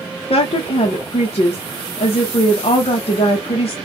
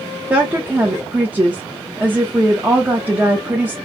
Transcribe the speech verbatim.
Patrick had preaches as if we had all got to die pretty